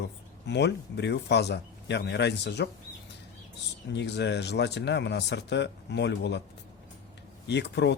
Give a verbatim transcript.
моль, біреуі фаза. Яғни разница жоқ. Негізі желательно мына сырты ноль болады. екі провод